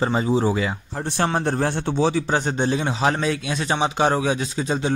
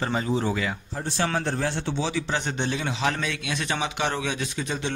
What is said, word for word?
पर मजबूर हो गया। खाटू श्याम मंदिर वैसे तो बहुत ही प्रसिद्ध है, लेकिन हाल में एक ऐसे चमत्कार हो गया जिसके चलते